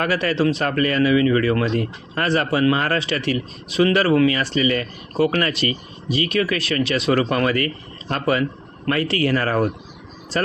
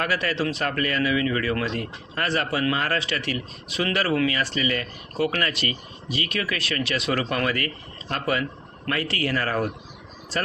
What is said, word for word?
स्वागत आहे तुमचं आपल्या या नवीन व्हिडिओमध्ये। आज आपण महाराष्ट्रातील सुंदर भूमी असलेल्या कोकणाची जी के क्वेश्चनच्या स्वरूपामध्ये आपण माहिती घेणार आहोत।